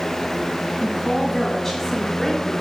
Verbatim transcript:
Nicole Village seemed greatly